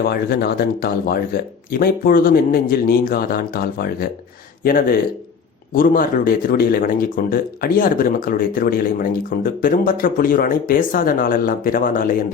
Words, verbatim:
வாழ்க நாதன் தாள் வாழ்க, இமைப்பொழுதும் என் நெஞ்சில் நீங்காதான் தாள் வாழ்க. எனது குருமார்களுடைய திருவடிகளை வணங்கிக் கொண்டு, அடியார் பெருமக்களுடைய திருவடிகளை வணங்கிக் கொண்டு, பெரும்பற்ற புலியூரானை பேசாத நாளெல்லாம் பிறவா நாளே என்ற